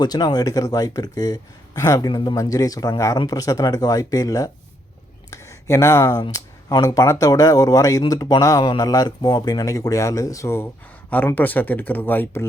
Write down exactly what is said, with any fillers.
போச்சுன்னா அவங்க எடுக்கிறதுக்கு வாய்ப்பு இருக்குது அப்படின்னு வந்து மஞ்சரி சொல்கிறாங்க. அருண் பிரசாத்லாம் எடுக்க வாய்ப்பே இல்லை. ஏன்னா அவனுக்கு பணத்தை விட ஒரு வாரம் இருந்துட்டு போனால் அவன் நல்லா இருக்குமோ அப்படின்னு நினைக்கக்கூடிய ஆள். ஸோ அருண் பிரசாத் எடுக்கிறதுக்கு வாய்ப்பு இல்லை.